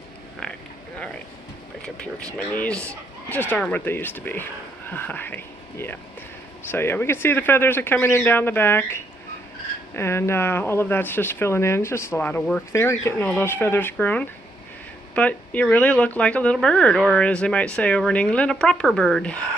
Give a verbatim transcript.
Alright, alright. Back up here because my knees just aren't what they used to be. Hi. Yeah. So yeah, we can see the feathers are coming in down the back. And uh, all of that's just filling in. Just a lot of work there, getting all those feathers grown. But you really look like a little bird, or as they might say over in England, a proper bird.